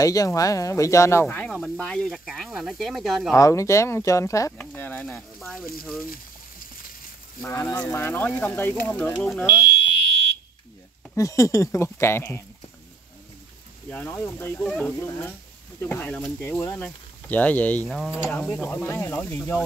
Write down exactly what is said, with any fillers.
chứ không phải nó bị trên đâu. Phải mà mình bay vô giặt cản là nó chém ở trên rồi. Ờ nó chém ở trên khác. Ra đây nè. Nó bay bình thường. Mà nó, mà nói với công ty cũng không được luôn nữa. Bóc cạn. Giờ nói với công ty cũng không được luôn nữa. Nói chung cái này là mình chịu rồi đó anh ơi. Dạ gì nó. Bây giờ không biết lỗi máy hay lỗi gì vô.